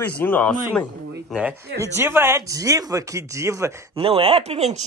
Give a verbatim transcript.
Coisinho nosso, mãe, mãe, né? E diva é diva, que diva. Não é, Pimentinha?